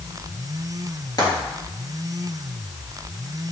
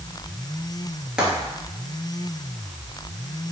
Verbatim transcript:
(no speech)